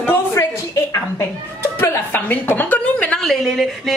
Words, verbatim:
Bon frère qui est en bain. Tu pleures la famille. Comment que nous maintenant les les les